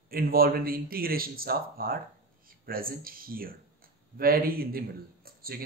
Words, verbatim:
involved in the integration stuff are present here, very in the middle. So you can